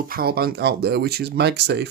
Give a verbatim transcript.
power bank out there which is MagSafe.